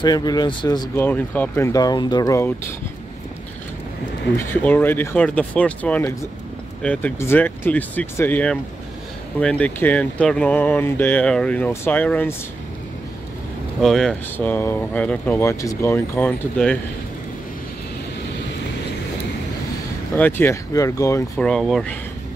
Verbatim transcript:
Ambulances going up and down the road. We already heard the first one ex at exactly six A M when they can turn on their, you know, sirens. Oh yeah, so I don't know what is going on today. But yeah, we are going for our